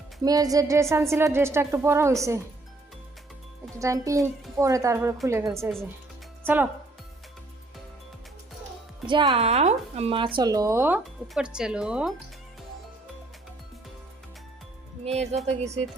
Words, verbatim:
মেয়ের যে ড্রেস আনছিল ড্রেসটা একটু পরা হয়েছে, একটু টাইম পিন পরে তারপরে খুলে ফেলছে। এই যে চলো যাও আম্মা, চলো উপর চলো। মেয়ের যত কিছুই